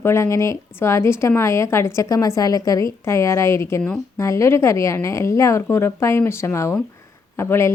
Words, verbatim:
അപ്പോൾ അങ്ങനെ സ്വാദിഷ്ടമായ കടച്ചക്ക മസാലക്കറി തയ്യാറായിരിക്കുന്നു. നല്ലൊരു കറിയാണ്, എല്ലാവർക്കും ഉറപ്പായും ഇഷ്ടമാവും. അപ്പോൾ